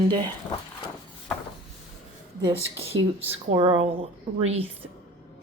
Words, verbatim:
this cute squirrel wreath